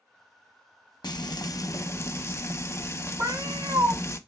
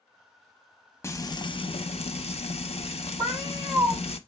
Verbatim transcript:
Wow.